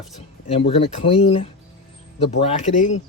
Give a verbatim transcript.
And we're gonna clean the bracketing